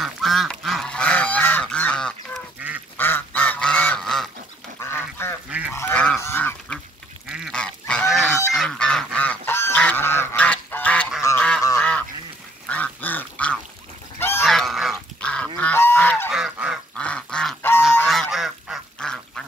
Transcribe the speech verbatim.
(no speech)